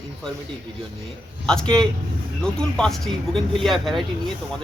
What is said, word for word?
Informative video নিয়ে। আজকে নতুন পাঁচটি বুগেনভিলিয়া ভ্যারাইটি নিয়ে তোমাদের